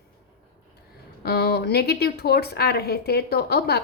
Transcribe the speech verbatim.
negative thoughts आ रहे थे, तो अब आप